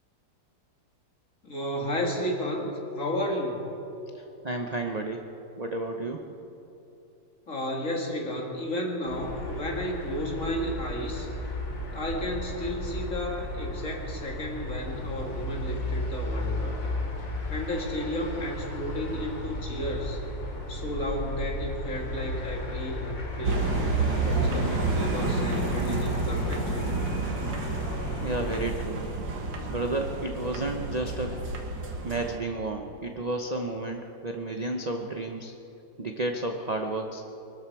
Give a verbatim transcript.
Uh, hi Srikanth, how are you? I'm fine, buddy. What about you? Uh, yes, Srikanth, even now, when I close my eyes, I can still see the exact second when our women lifted the World Cup and the stadium exploding into cheers so loud that it felt like every heartbeat of the country was celebrating in perfection. Yeah, very true. Brother, it wasn't just a match being won. It was a moment where millions of dreams, decades of hard works,